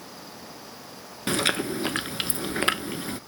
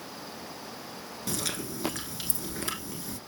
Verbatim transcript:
(no speech)